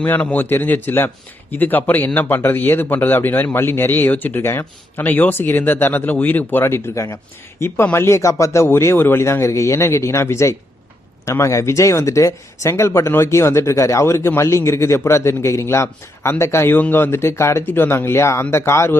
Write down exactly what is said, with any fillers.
உண்மையான முகம் தெரிஞ்சிருச்சுல, இதுக்கப்புறம் என்ன பண்ணுறது ஏது பண்ணுறது அப்படின்னு மாதிரி மல்லி நிறைய யோசிச்சுட்டு இருக்காங்க. ஆனால் யோசிக்கிற இந்த தருணத்தில் உயிருக்கு போராடிட்டு இருக்காங்க. இப்போ மல்லியை காப்பாற்ற ஒரே ஒரு வழி தாங்க இருக்குது. என்னன்னு கேட்டிங்கன்னா விஜய். ஆமாங்க, விஜய் வந்துட்டு செங்கல்பட்டை நோக்கி வந்துட்டு இருக்காரு. அவருக்கு மல்லி இங்கே இருக்குது எப்படா தெரியுன்னு கேட்குறீங்களா? அந்த கா இவங்க வந்துட்டு கடத்திட்டு வந்தாங்க இல்லையா, அந்த கார்